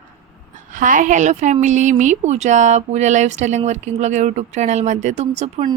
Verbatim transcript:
hi hello family, me Pooja Pooja lifestyle and working blog YouTube चॅनलमध्ये तुमचं पुन्हा